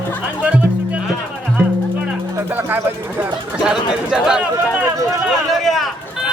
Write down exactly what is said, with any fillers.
आणि बरोबर सुटेल का बघा. हा सोडा. त्याला काय पाहिजे विचार.